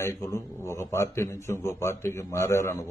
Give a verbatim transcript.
నాయకులు ఒక పార్టీ నుంచి ఇంకో పార్టీకి మారారనుకో